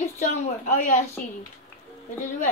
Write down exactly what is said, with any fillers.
Somewhere. Oh yeah, I see you. Go to the right.